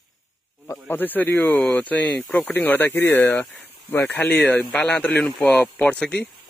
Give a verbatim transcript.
अझै सर यो चाहिँ crop cutting गर्दाखेरि खाली बाला मात्र लिनु पर्छ कि